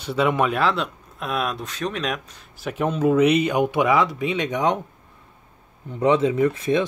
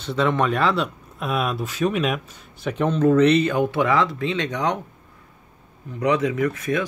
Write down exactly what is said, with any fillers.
vocês deram uma olhada uh, do filme, né? Isso aqui é um Blu-ray autorado, bem legal. Um brother meu que fez.